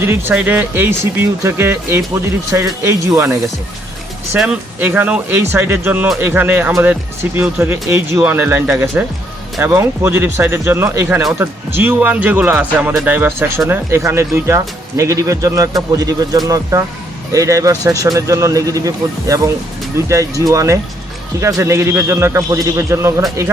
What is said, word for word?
Positive সাইডে এই CPU থেকে এই পজিটিভ সাইডের এই জি ওয়ানে গেছে। সেম এখানেও এই সাইডের জন্য এখানে আমাদের সিপিইউ থেকে এই জি ওয়ানের লাইনটা গেছে এবং পজিটিভ সাইডের জন্য এখানে অর্থাৎ জি ওয়ান যেগুলো আছে আমাদের ড্রাইভার সেকশনে এখানে দুইটা, নেগেটিভের জন্য একটা, পজিটিভের জন্য একটা। এই ড্রাইভার সেকশনের জন্য নেগেটিভে এবং দুইটাই জি ওয়ানে, ঠিক আছে, নেগেটিভের জন্য একটা, পজিটিভের জন্য এখানে